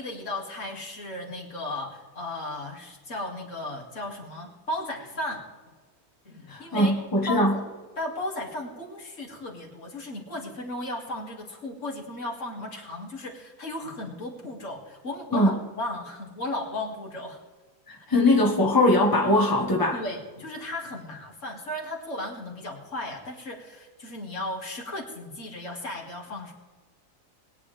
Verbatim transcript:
的一道菜是那个呃叫那个叫什么煲仔饭，因为我知道。 但煲仔饭工序特别多，就是你过几分钟要放这个醋，过几分钟要放什么肠，就是它有很多步骤。我我老忘，我老忘步骤。那个火候也要把握好，对吧？对，就是它很麻烦。虽然它做完可能比较快呀，但是就是你要时刻谨记着要下一个要放什么。